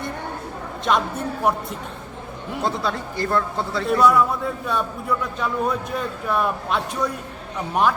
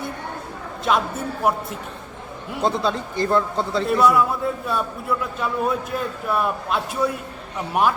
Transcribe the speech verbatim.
চার দিন পর থেকে। কত তারিখ এবার? কত তারিখ? এবার আমাদের পুজোটা চালু হয়েছে পাঁচই মার্চ